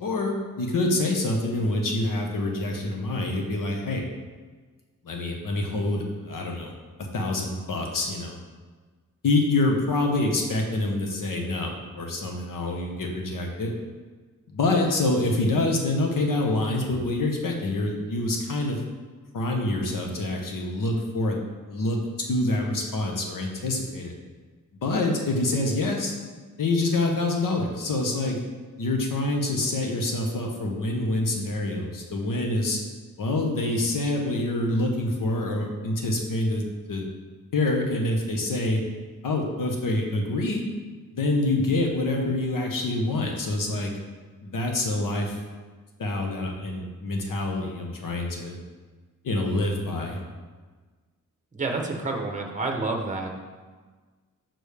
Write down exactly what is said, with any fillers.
Or you could say something in which you have the rejection in mind. You'd be like, "Hey, let me let me hold, I don't know, a thousand bucks," you know? He You're probably expecting him to say no or somehow you get rejected. But so if he does, then okay, that aligns with what you're expecting. You're you was kind of priming yourself to actually look for it, look to that response or anticipate it. But if he says yes, then you just got a thousand dollars. So it's like you're trying to set yourself up for win-win scenarios. The win is, well, they said what you're looking for or anticipating to, to hear, and if they say, oh, if they agree, then you get whatever you actually want. So it's like that's a lifestyle that, and mentality I'm trying to, you know, live by. Yeah, that's incredible, man. I love that.